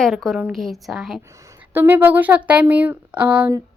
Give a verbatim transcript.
तयार करून घ्यायचं आहे. तुम्ही बघू शकताय मी